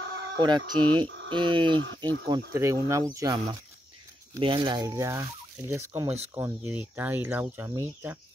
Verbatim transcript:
Por aquí eh, encontré una auyama. Veanla, ella, ella es como escondidita ahí, la auyamita.